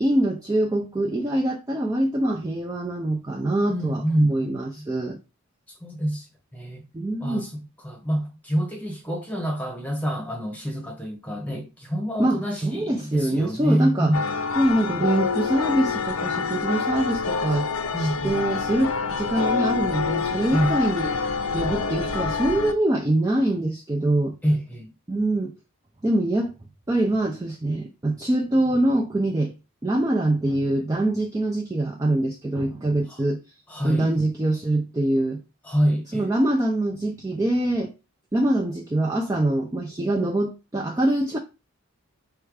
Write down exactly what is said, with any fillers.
インド、中国以外だったら割とまあ平和なのかうなんとはうん。思います。そうですよね。ああ、うん。そっか。まあ、基本的に飛行機の中は皆さん、あの、静かというかね、基本はおとまあ、なそうでしですすよね。そう、なんよね。か、ね、あのドリンクサービスとか食事のサービスとか指うん。定する時間があるので、それ以はい。外に呼ぶっていう人はそんなにはいないんですけど、ええ、ええ。うん。でもやっぱりまあそうですね、まあ、中東の国でラマダンっていう断食の時期があるんですけど、いっかげつはい。断食をするっていう、はい。そのえ、ラマダンの時期で、ラマダンの時期は朝の、まあ、日が昇った明るいうちは